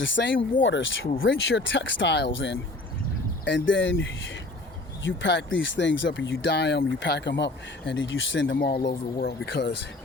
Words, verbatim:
the same waters to rinse your textiles in, and then you pack these things up and you dye them, you pack them up, and then you send them all over the world because